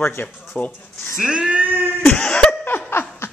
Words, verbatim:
Work it, fool. See?